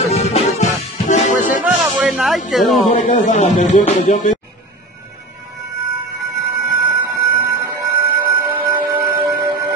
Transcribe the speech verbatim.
Pues enhorabuena, ahí quedó.